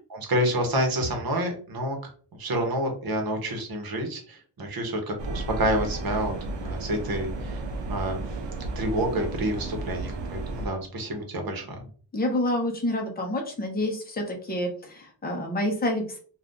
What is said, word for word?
Он, скорее всего, останется со мной, но все равно вот я научусь с ним жить, научусь вот как успокаивать себя вот именно с этой а, тревогой при выступлениях. Поэтому да, спасибо тебе большое. Я была очень рада помочь. Надеюсь, все-таки мои совет